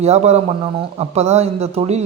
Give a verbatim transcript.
வியாபாரம் பண்ணணும். அப்போ தான் இந்த தொழில்